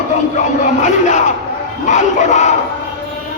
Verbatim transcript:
আমরা মানি না, মানব না।